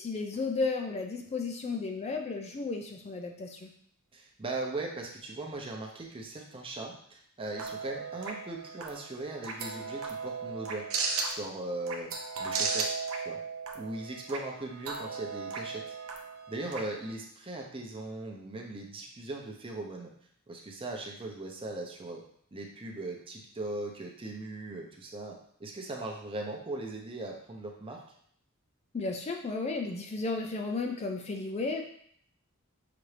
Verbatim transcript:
si les odeurs ou la disposition des meubles jouaient sur son adaptation. Bah ouais, parce que tu vois, moi j'ai remarqué que certains chats, euh, ils sont quand même un peu plus rassurés avec des objets qui portent une odeur, genre euh, les chaussettes, tu vois, où ils explorent un peu mieux quand il y a des cachettes. D'ailleurs, euh, les sprays apaisants ou même les diffuseurs de phéromones, parce que ça, à chaque fois je vois ça là sur euh, les pubs euh, TikTok, euh, Temu, euh, tout ça. Est-ce que ça marche vraiment pour les aider à prendre leur marque? Bien sûr, ouais, ouais, les diffuseurs de phéromones comme Feliway